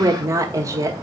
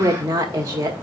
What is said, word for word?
had not as yet